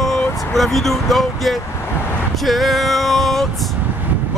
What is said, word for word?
Whatever you do, don't get killed.